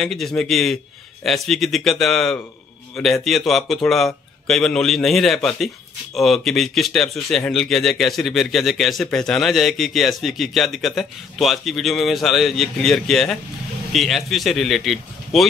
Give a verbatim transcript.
कि जिसमें कि एसपी की दिक्कत रहती है, तो आपको थोड़ा कई बार नॉलेज नहीं रह पाती और कि भाई किस टाइप से उसे हैंडल किया जाए, कैसे रिपेयर किया जाए, कैसे पहचाना जाए कि, कि एसपी की क्या दिक्कत है। तो आज की वीडियो में मैं सारा ये क्लियर किया है कि एसपी से रिलेटेड कोई